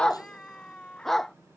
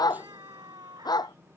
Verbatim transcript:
(no speech)